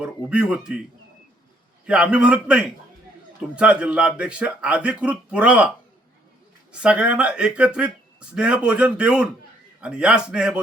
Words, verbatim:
उभी होती हे आम्ही म्हणत नाही, तुमचा जिल्हाध्यक्ष अधिकृत पुरावा सगळ्यांना एकत्रित स्नेहभोजन देऊन आणि या स्नेहभोजन